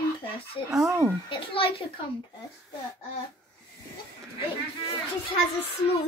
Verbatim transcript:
compass. It's, oh. It's like a compass, but uh, it, it just has a small